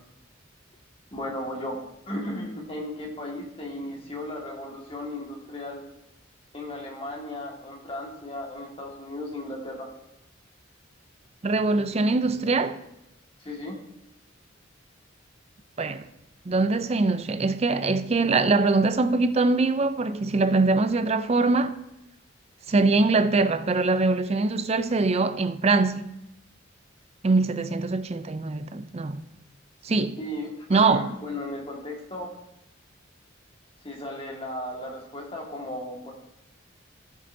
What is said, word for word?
Bueno, voy yo. ¿En qué país se inició la revolución industrial? ¿En Alemania, en Francia, en Estados Unidos, Inglaterra? Revolución industrial. Sí, sí. Bueno, ¿dónde se inició? Es que, es que la, la pregunta está un poquito ambigua porque si la planteamos de otra forma, sería Inglaterra, pero la revolución industrial se dio en Francia, en mil setecientos ochenta y nueve también. No. Sí. Y, no. Bueno, en el contexto, sí sale la, la respuesta como, bueno,